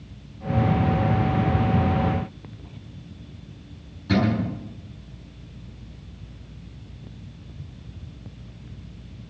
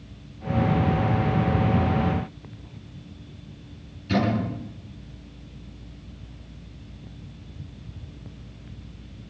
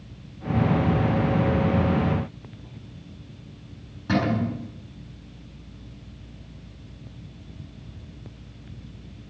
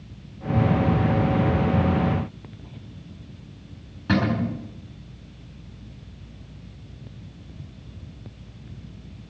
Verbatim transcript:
(no speech)